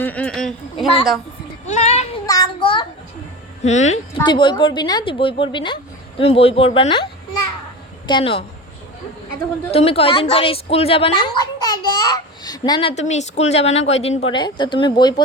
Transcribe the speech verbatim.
হুম এখানে দাও হুম তুই বই পড়বি না তুই বই পড়বি না তুমি বই পড়বা না কেন তুমি কয়দিন পরে স্কুল যাবা না না না তুমি স্কুল যাবা না কয়দিন পরে তো তুমি বই